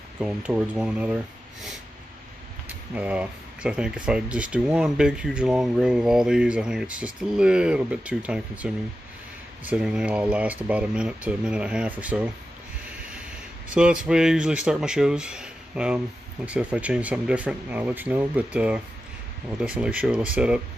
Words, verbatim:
going towards one another. Uh, cause I think if I just do one big, huge, long row of all these, I think it's just a little bit too time consuming, considering they all last about a minute to a minute and a half or so. So that's the way I usually start my shows. Um, like I said, if I change something different, I'll let you know, but uh, I'll definitely show the setup